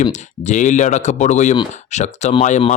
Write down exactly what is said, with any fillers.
ജയിലിലടക്കപ്പെടുകയും ശക്തമായ